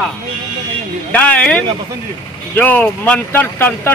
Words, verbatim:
dine जो मंत्र तंत्र